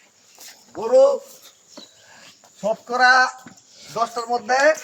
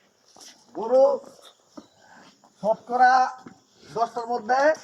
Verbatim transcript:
গরু শতকরা দশটার মধ্যে